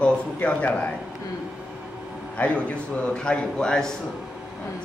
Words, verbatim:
手术掉下来，嗯，还有就是他有过碍事，嗯，